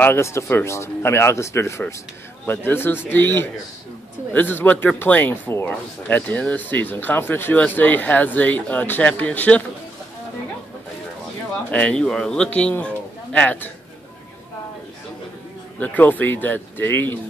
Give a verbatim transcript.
August the first. I mean August thirty-first. But this is the this is what they're playing for at the end of the season. Conference U S A has a uh, championship, and you are looking at the trophy that they